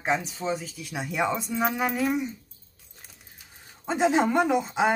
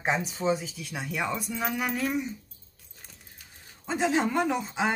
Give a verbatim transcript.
Ganz vorsichtig nachher auseinandernehmen. Und dann haben wir noch ein